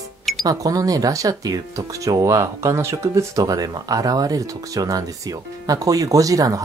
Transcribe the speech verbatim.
まあこのね、裸舎っていう特徴は他の植物とかでも現れる特徴なんですよ。まあこういうゴジラの